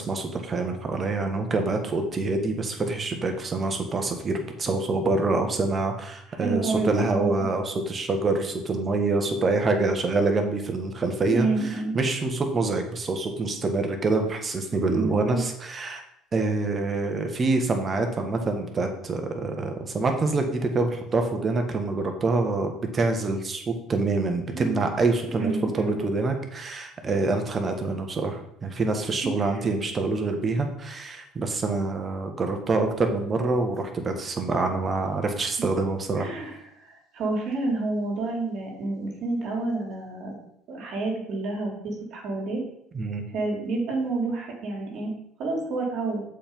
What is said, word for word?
اسمع صوت الحياة من حواليا. أنا ممكن أبقى قاعد في أوضتي هادي بس فاتح الشباك فسامع صوت عصافير بتصوصو بره، أو سامع آه، صوت حلوة دي. الهواء أو صوت الشجر، صوت المية، صوت أي حاجة شغالة جنبي في الخلفية. مم. مش صوت مزعج بس هو صوت مستمر كده محسسني بالونس. آه، في سماعات عامة بتاعت آه، سماعات نازلة جديدة كده بتحطها في ودانك، لما جربتها بتعزل الصوت تماما، بتمنع أي صوت إنه يدخل مم. طبلة ودانك. آه، أنا اتخنقت منها بصراحة. يعني في ناس في الشغل عندي ما بيشتغلوش غير بيها، بس أنا جربتها أكتر من مرة ورحت بعت السماعة. أنا ما عرفتش أستخدمها بصراحة. هو فعلا هو موضوع ال- إن الإنسان يتعود على حياته كلها وفي صوت حواليه، مم. فبيبقى الموضوع ح- يعني ايه، خلاص هو اتعود.